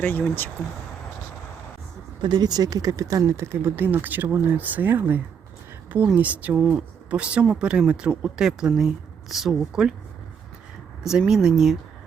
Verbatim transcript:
райончику. Подивіться, який капітальний такий будинок з червоної цегли. Повністю по всьому периметру утеплений цоколь. Замінені